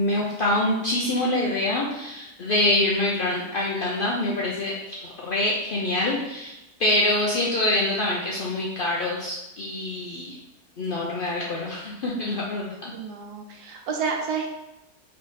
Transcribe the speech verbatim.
Me gustaba muchísimo la idea de irme a Irlan- a Irlanda, me parece re genial, pero sí estuve viendo también que son muy caros y no, no me da el cuero, la verdad. No. O sea, ¿sabes?